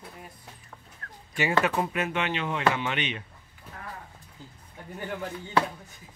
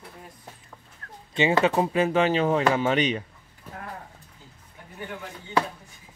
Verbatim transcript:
¿Quién está cumpliendo años hoy? La María. Ah, tiene la amarillita.